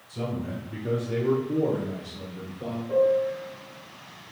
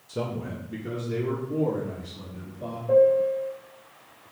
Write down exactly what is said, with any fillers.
Some went because they were poor in Iceland and thought,